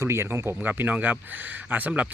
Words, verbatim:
ทุเรียนของผมครับพี่น้องครับอ่าสำหรับ